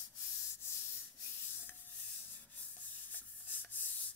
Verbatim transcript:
(no speech)